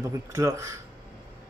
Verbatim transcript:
bruit de cloche.